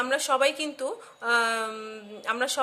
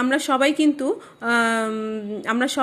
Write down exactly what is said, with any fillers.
আমরা সবাই কিন্তু আমরা